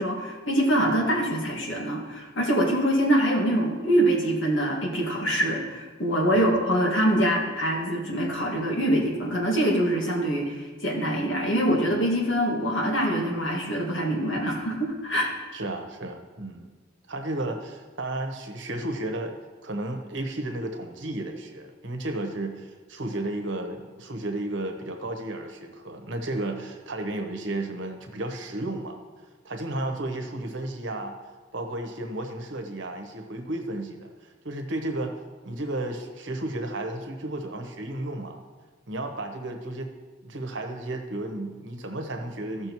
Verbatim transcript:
说微积分好像到大学才学呢，而且我听说现在还有那种预微积分的 A P 考试。我我有朋友他们家孩子就准备考这个预微积分，可能这个就是相对于简单一点，因为我觉得微积分我好像大学那时候还学的不太明白呢。是啊，是啊，嗯，他这个当然学学数学的，可能 A P 的那个统计也得学，因为这个是数学的一个数学的一个比较高级点儿的学科。那这个它里边有一些什么就比较实用嘛，它经常要做一些数据分析呀，包括一些模型设计呀，一些回归分析的，就是对这个你这个学数学的孩子，最最后走上学应用嘛，你要把这个就是这个孩子这些，比如你你怎么才能觉得你